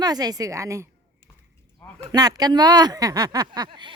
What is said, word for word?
บ่ใส่เสื้อนี่นัดกันบ่